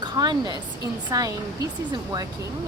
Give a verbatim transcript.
kindness in saying this isn't working